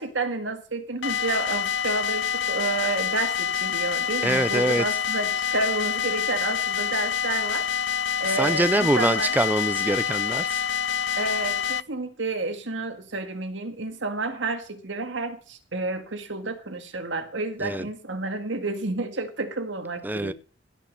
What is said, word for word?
Gerçekten de Nasrettin Hoca eee, kuralları çok eee, ders ettiriyor değil mi? Evet, Burada evet. aslında çıkarmamız gereken aslında dersler var. Sence Eee, ne buradan insanlar çıkarmamız gereken ders? Eee, kesinlikle şunu söylemeliyim. İnsanlar her şekilde ve her eee, koşulda konuşurlar. O yüzden Evet. insanların ne dediğine çok takılmamak Evet. gerek.